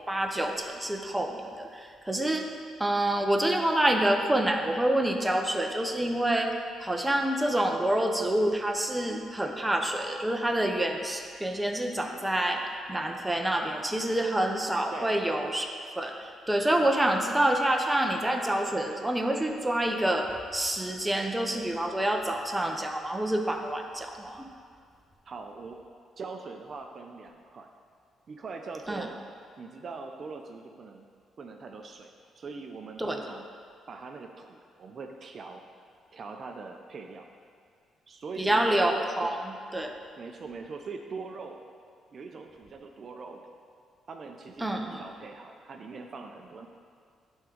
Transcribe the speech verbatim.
八九成是透明的。可是，嗯，我最近碰到一个困难，我会问你浇水，就是因为好像这种裸肉植物它是很怕水的，就是它的原原先是长在南非那边，其实很少会有水分。对，所以我想知道一下，像你在浇水的时候，你会去抓一个时间，就是比方说要早上浇吗，或是傍晚浇吗？好，我浇水的话分两块，一块叫做、嗯、你知道多肉植物就不能不能太多水，所以我们通常把它那个土我们会调调它的配料，所以比较流通。对，没错没错，所以多肉有一种土叫做多肉土，他们其实已经调配好。嗯，它里面放了很多